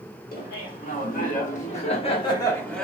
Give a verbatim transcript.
No, not yet.